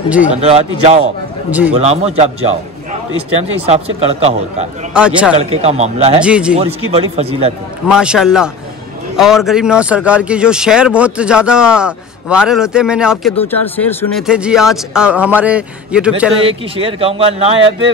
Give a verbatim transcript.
जी, पंद्रह आती जाओ जी, गुलामों जब जाओ, तो इस टाइम से हिसाब से कड़का होता है। अच्छा, ये कड़के का मामला है जी जी, और इसकी बड़ी फजीलत है माशाल्लाह। और गरीब नवाज सरकार की जो शेर बहुत ज्यादा वायरल होते हैं, मैंने आपके दो चार शेर सुने थे जी। आज आ, हमारे यूट्यूब चैनल तो एक ही शेर कहूँगा, ना अबे